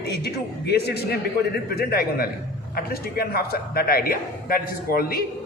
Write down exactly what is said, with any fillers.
easy to guess its name because it is present diagonally. At least you can have that idea that this is called the